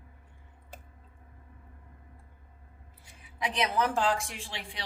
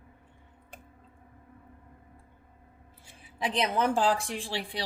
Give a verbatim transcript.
Again, one box usually fills